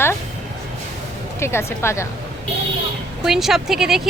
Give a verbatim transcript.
ঠিক আছে পাজা queen shop থেকে দেখি